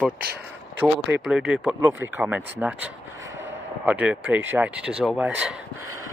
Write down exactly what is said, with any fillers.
But to all the people who do put lovely comments and that, I do appreciate it as always.